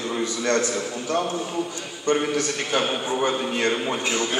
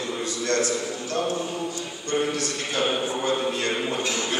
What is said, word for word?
Гідроізоляція фундаменту. Первинний затікання, проведені ремонтні роботи.